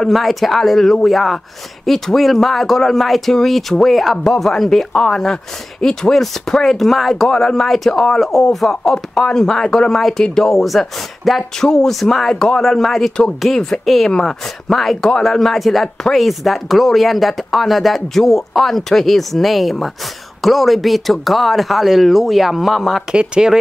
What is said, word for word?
Almighty, hallelujah. It will, my God Almighty, reach way above and beyond. It will spread, my God Almighty, all over, up on, my God Almighty, those that choose, my God Almighty, to give him, my God Almighty, that praise, that glory, and that honor that due unto his name. Glory be to God. Hallelujah. Mama Ketere.